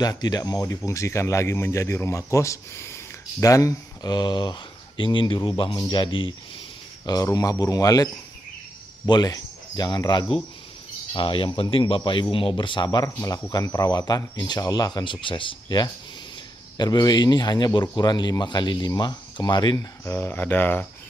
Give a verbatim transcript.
sudah tidak mau difungsikan lagi menjadi rumah kos dan uh, ingin dirubah menjadi uh, rumah burung walet, boleh, jangan ragu. Uh, yang penting Bapak Ibu mau bersabar melakukan perawatan, insya Allah akan sukses ya. R B W ini hanya berukuran lima kali lima. Kemarin uh, ada